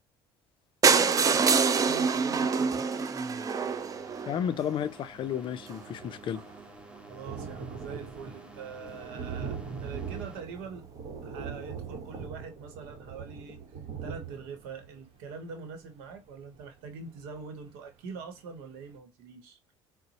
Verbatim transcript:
يا عم طالما هيطلع حلو ماشي مفيش مشكلة. خلاص يا عم زي الفل. ف آه، كده تقريبا هيدخل كل واحد مثلا حوالي تلات ترغيفة. الكلام ده مناسب معاك ولا انت محتاجين تزود؟ انتوا اكيلة اصلا ولا ايه؟ ما قلتليش.